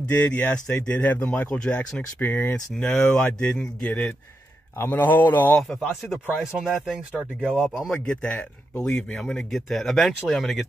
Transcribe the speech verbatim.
Did, yes, they did have the Michael Jackson Experience. No, I didn't get it. I'm going to hold off. If I see the price on that thing start to go up, I'm going to get that. Believe me, I'm going to get that. Eventually, I'm going to get